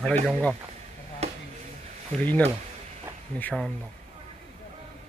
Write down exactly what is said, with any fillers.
बड़ा जाऊंगा ओरिजिनल निशान दा